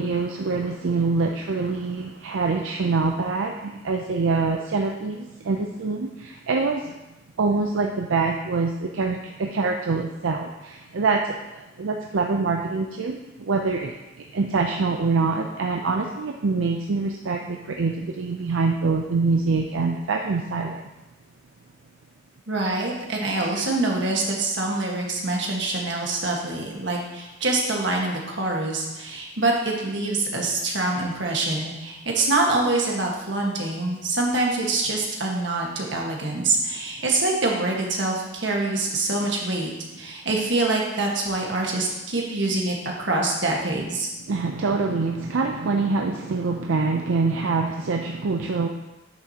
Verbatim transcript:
videos where the scene literally had a Chanel bag as a uh, centerpiece in the scene. And it was almost like the bag was the, char- the character itself. That's, that's clever marketing too, whether intentional or not. And honestly, it makes me respect the creativity behind both the music and the fashion style. Right, and I also noticed that some lyrics mention Chanel subtly, like just the line in the chorus, but it leaves a strong impression. It's not always about flaunting, sometimes it's just a nod to elegance. It's like the word itself carries so much weight. I feel like that's why artists keep using it across decades. Totally. It's kind of funny how a single brand can have such cultural